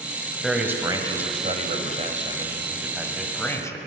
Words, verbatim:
Various branches of study represent some independent branching.